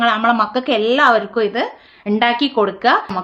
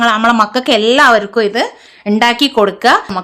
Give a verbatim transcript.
നമ്മളെ മക്കൾക്ക് എല്ലാവർക്കും ഇത് ഉണ്ടാക്കി കൊടുക്കുക.